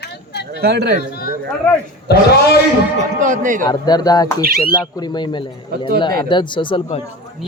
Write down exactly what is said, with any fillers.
third right ಅರ್ಧ ಅರ್ಧ ಹಾಕಿ ಎಲ್ಲ ಕುರಿ ಮೈ ಮೇಲೆ ಅರ್ಧ ಸ್ವಲ್ಪ ಹಾಕಿ